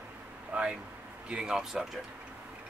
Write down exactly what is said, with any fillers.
I'm getting off subject.